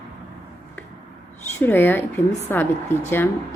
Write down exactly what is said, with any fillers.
Şuraya ipimi sabitleyeceğim.